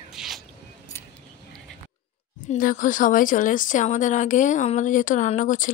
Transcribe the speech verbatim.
দেখো সবাই চলে এসছে আমাদের আগে। আমরা যেহেতু রান্না করছিলাম